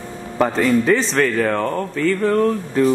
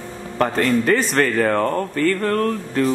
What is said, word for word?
But in this video, we will do